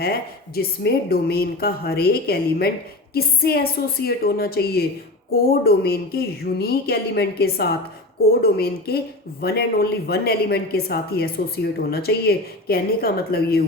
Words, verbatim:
है जिसमें डोमेन का हर एक एलिमेंट किससे एसोसिएट होना चाहिए, को डोमेन के यूनिक एलिमेंट के साथ, को डोमेन के one and only one element के साथ ही एसोसिएट होना चाहिए। कहने का मतलब ये